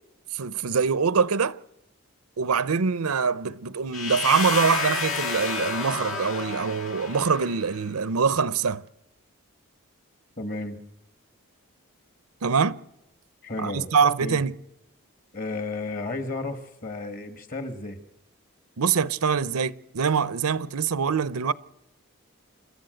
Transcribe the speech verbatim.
في في زي اوضه كده، وبعدين آه، بت- بتقوم دافعاه مره واحده ناحيه ال- ال- المخرج او ال- او مخرج ال- ال- المضخه نفسها. تمام. تمام. عايز حلو. تعرف ايه مم. تاني؟ آه عايز اعرف آه بيشتغل ازاي. بص، هي بتشتغل ازاي؟ زي ما زي ما كنت لسه بقول لك دلوقتي.